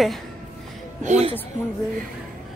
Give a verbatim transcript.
I want this one video.